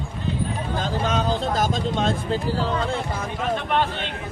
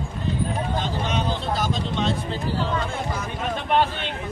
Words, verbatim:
Dati mga kausap, dapat yung mga speed nyo na ano, pangalitan sa passing.